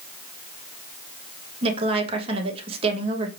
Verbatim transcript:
Nikolai Parfenovich was standing over